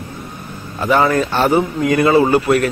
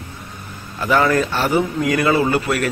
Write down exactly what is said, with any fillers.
അതാണ് അതും മീനുകൾ ഉള്ളിൽ പോയി കഴിഞ്ഞാൽ